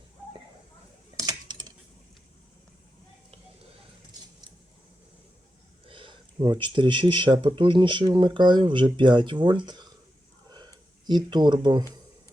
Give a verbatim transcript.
О, чотири шість, ще потужніше вмикаю, вже п'ять вольт. І турбо.